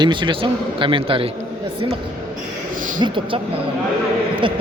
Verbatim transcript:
Неме сөйлесең, комментарий. Сыймық. Бір топ чап.